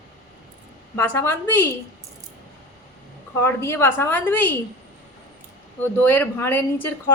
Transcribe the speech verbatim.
বাসা বাঁধবি? খড় দিয়ে বাসা বাঁধবি? ও দইয়ের ভাঁড়ের নিচের খড়